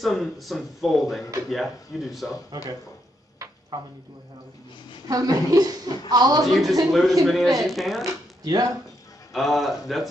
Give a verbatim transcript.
Some some folding, but yeah, you do so. Okay. How many do I have? How many? All of them. Do you just loot as many fit. as you can? Yeah. Uh, that's